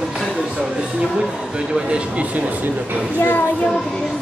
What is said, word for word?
Если не будете, то одевайте очки сильно-сильно. Я, я